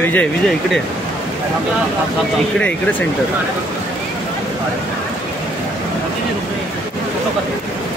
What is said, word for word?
विजय विजय इकडे इकडे इकडे सेंटर